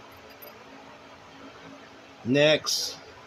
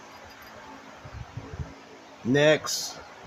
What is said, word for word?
Next.